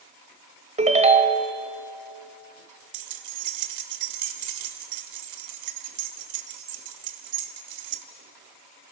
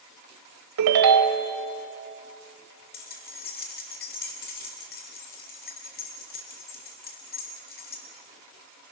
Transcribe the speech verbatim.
(no speech)